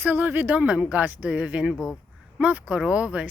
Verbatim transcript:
Село відомим Газдою він був. Мав корови,